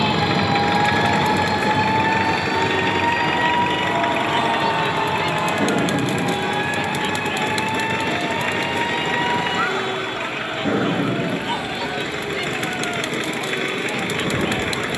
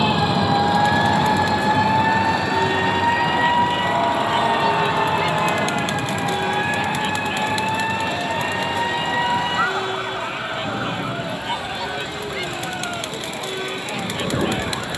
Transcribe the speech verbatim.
(no speech)